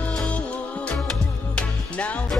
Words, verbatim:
Now